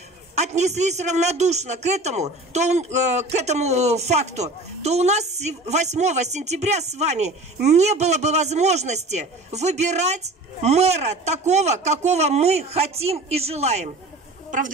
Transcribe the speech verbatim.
отнеслись равнодушно к этому, то он, э, к этому факту, то у нас восьмого сентября с вами не было бы возможности выбирать мэра такого, какого мы хотим и желаем.